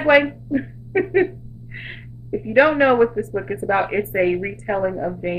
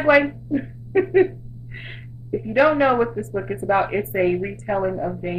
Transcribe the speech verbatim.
If you don't know what this book is about, it's a retelling of Jane